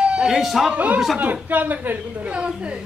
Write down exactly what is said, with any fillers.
এই সাপ বিষাক্ত।